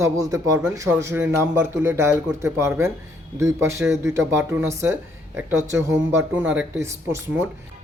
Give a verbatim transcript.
কথা বলতে পারবেন, সরাসরি নাম্বার তুলে ডায়াল করতে পারবেন। দুই পাশে দুইটা বাটন আছে, একটা হচ্ছে হোম বাটন আর একটা স্পোর্টস মোড।